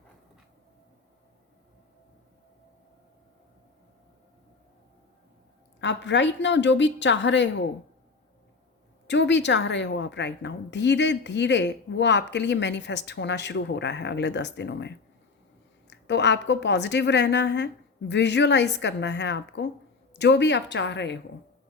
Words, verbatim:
आप right now जो भी चाह रहे हो, जो भी चाह रहे हो आप राइट नाउ, धीरे धीरे वो आपके लिए मैनिफेस्ट होना शुरू हो रहा है अगले दस दिनों में। तो आपको पॉजिटिव रहना है, विजुअलाइज करना है आपको जो भी आप चाह रहे हो।